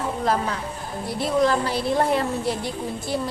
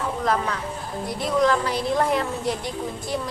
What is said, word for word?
ulama. Jadi ulama inilah yang menjadi kunci